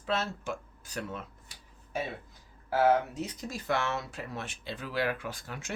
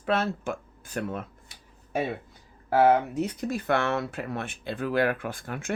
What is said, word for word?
brand, but similar. Anyway, um, these can be found pretty much everywhere across the country.